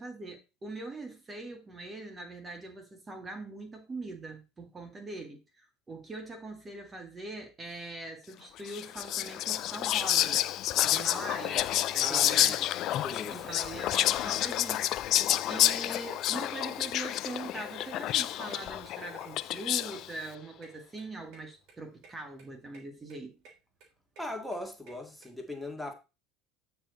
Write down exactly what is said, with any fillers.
fazer. O meu receio com ele, na verdade, é você salgar muita comida por conta dele. O que eu te aconselho a fazer é substituir o sal também por sal rosa. Uma coisa assim, algo mais tropical, botamos desse jeito. Ah, gosto, gosto, sim. Dependendo da